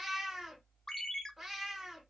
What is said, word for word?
(no speech)